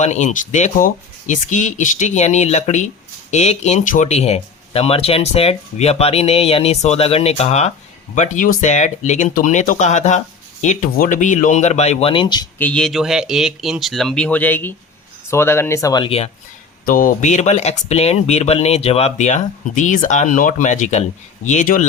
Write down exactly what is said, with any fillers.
One inch. देखो इसकी stick यानी लकड़ी एक इंच छोटी है। द मर्चेंट सेड, व्यापारी ने यानी सौदागर ने कहा, बट यू सेड, लेकिन तुमने तो कहा था, it would be longer by one inch, कि ये जो है एक इंच लंबी हो जाएगी। सौदागर ने सवाल किया। तो बीरबल एक्सप्लेन, बीरबल ने जवाब दिया, दीज आर नॉट मैजिकल, ये जो